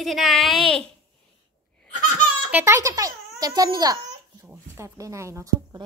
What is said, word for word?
thế này. Cái tay, cái tay, kẹp chân đi kìa. Rồi, kẹp đây này nó xúc vào đây.